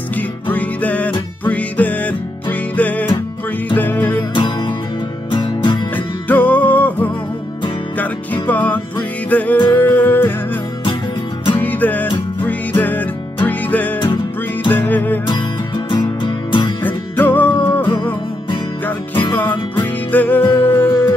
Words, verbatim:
Keep breathing and breathing, breathing, breathing. And oh, gotta keep on breathing, breathing, breathing, breathing, breathing. And oh, gotta keep on breathing.